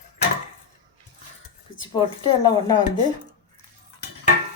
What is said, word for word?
பிச்சு போட்டுட்டு எல்லாம் ஒன்றா வந்து